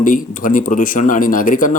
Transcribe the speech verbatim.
ध्वनी प्रदूषण आणि नागरिकांना